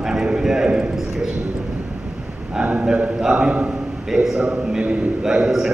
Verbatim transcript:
and every day I give discussion. And that topic takes up maybe rises